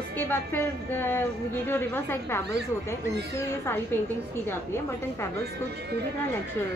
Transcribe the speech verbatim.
उसके बाद फिर ये जो रिवर साइड पेबल्स होते हैं इनसे ये सारी पेंटिंग्स की जाती है, बट इन पेबल्स कुछ पूरी तरह नेचुरल